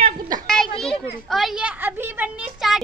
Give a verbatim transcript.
और ये अभी बननी स्टार्ट